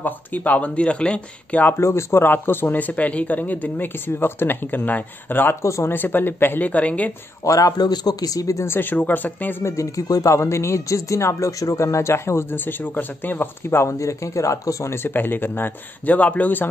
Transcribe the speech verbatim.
वक्त की पाबंदी रख लें कि आप लोग इसको रात को सोने से पहले ही करेंगे, दिन में किसी भी वक्त नहीं करना है। रात को सोने से पहले पहले करेंगे और आप लोग इसको किसी भी दिन से शुरू कर सकते हैं। इसमें दिन की कोई पाबंदी नहीं है, जिस दिन आप लोग शुरू करना चाहें उस दिन से शुरू कर सकते हैं। वक्त की पाबंदी रखें कि रात को सोने से पहले करना है। जब आप लोग